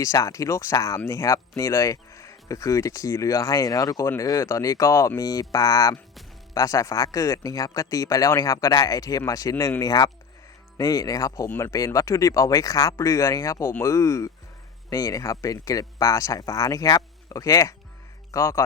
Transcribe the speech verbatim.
ปีศาจที่โลกสามนี่ครับนี่เลยก็คือจะขี่เรือให้นะทุกคนเออตอนนี้ก็มีปลาปลาสายฟ้าเกิดนะครับก็ตีไปแล้วนะครับก็ได้ไอเทมมาชิ้นหนึ่งนี่ครับนี่นะครับผมมันเป็นวัตถุดิบเอาไว้คราฟเรือนะครับผมเออนี่นะครับเป็นเกล็ดปลาสายฟ้านะครับโอเคก็ก่อน